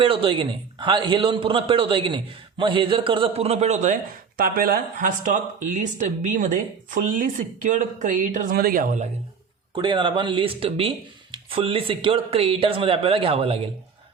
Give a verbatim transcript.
Paid होतोय की नाही, हा हे लोन पूर्ण पेड होतोय की नाही. मग हे जर कर्ज पूर्ण पेड होतोय तर आपल्याला हा स्टॉक लिस्ट बी मध्ये फुल्ली सिक्युअर्ड क्रेडिटर्स मध्ये घ्यावं लागेल. कुठे घेणार आपण? List be fully secured creditors मध्ये आपल्याला घ्यावं लागेल.